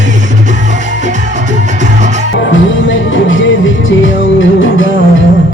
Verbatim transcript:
मैं तुझे विच आऊंगा